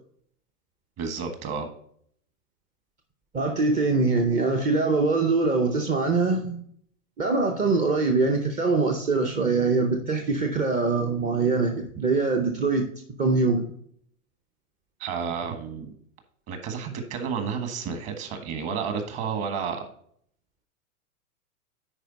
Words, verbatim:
بالظبط اه. لعبت ايه تاني؟ يعني انا في لعبة برضه لو تسمع عنها، لعبة لعبتها من قريب، يعني كانت لعبة مؤثرة شوية، هي بتحكي فكرة معينة كده، اللي هي ديترويت بيكام هيومن. آم، انا كذا حد اتكلم عنها بس ما لحقتش يعني ولا قريتها ولا